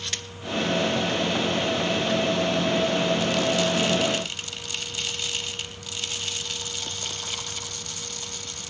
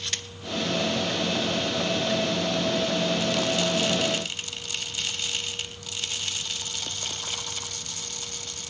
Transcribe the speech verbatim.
(no speech)